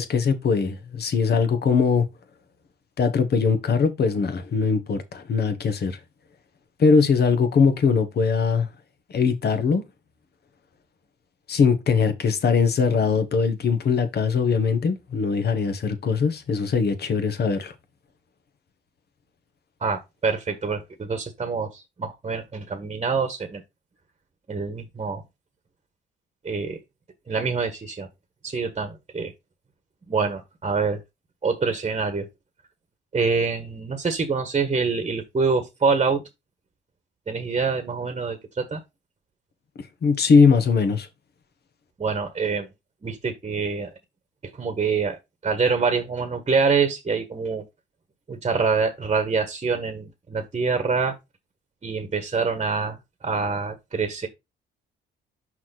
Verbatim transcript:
es que se puede. Si es algo como te atropella un carro, pues nada, no importa, nada que hacer. Pero si es algo como que uno pueda evitarlo sin tener que estar encerrado todo el tiempo en la casa, obviamente, no dejaré de hacer cosas, eso sería chévere saberlo. Ah, perfecto, perfecto. Entonces estamos más o menos encaminados en el, en el mismo, eh, en la misma decisión. Sí, yo tam- eh, bueno, a ver, otro escenario. Eh, no sé si conoces el, el juego Fallout. ¿Tenés idea de más o menos de qué trata? Sí, más o menos. Bueno, eh, viste que es como que cayeron varias bombas nucleares y hay como mucha ra- radiación en, en la Tierra y empezaron a, a crecer